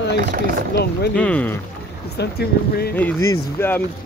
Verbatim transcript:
Ice cream is long, when hmm. it's something we made. It is. Um,